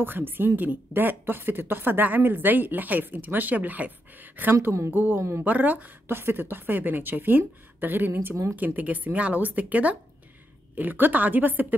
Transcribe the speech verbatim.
وخمسين جنيه. ده تحفه التحفه، ده عامل زي لحاف، انت ماشيه باللحاف، خامته من جوه ومن بره تحفه التحفه يا بنات. شايفين؟ ده غير ان انت ممكن تجسميه على وسطك كده. القطعه دي بس بتبقى